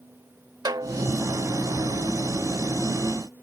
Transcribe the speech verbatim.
(no speech)